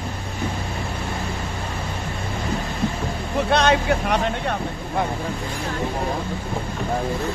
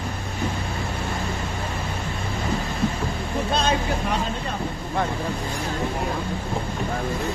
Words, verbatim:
वो कहाँ आइपुग्यो थाहा छैन क्या